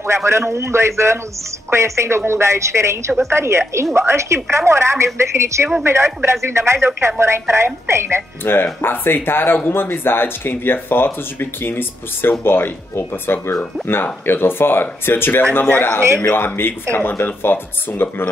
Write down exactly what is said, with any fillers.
lugar, morando um, dois anos, conhecendo algum lugar diferente, eu gostaria. E, acho que pra morar mesmo, definitivo, o melhor que o Brasil, ainda mais eu quero morar em praia, não tem, né? É. Aceitar alguma amizade que envia fotos de biquínis pro seu boy ou pra sua girl. Não, eu tô fora. Se eu tiver um namorado e meu amigo ficar é. mandando foto de sunga pro meu